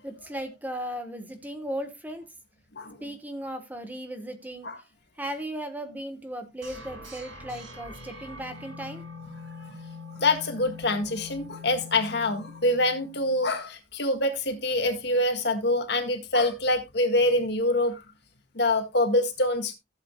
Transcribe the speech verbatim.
It's like uh, visiting old friends. Speaking of uh, revisiting, have you ever been to a place that felt like uh, stepping back in time? That's a good transition. Yes, I have. We went to Quebec City a few years ago and it felt like we were in Europe. The cobblestones